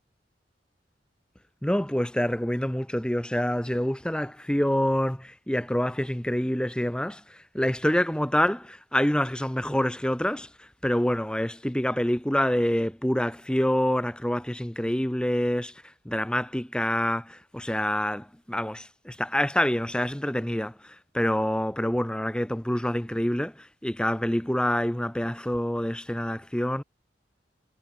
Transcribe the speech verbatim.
No, pues te la recomiendo mucho, tío. O sea, si te gusta la acción y acrobacias increíbles y demás, la historia como tal, hay unas que son mejores que otras, pero bueno, es típica película de pura acción, acrobacias increíbles, dramática, o sea, vamos, está, está bien, o sea, es entretenida. Pero, pero bueno, la verdad que Tom Cruise lo hace increíble y cada película hay una pedazo de escena de acción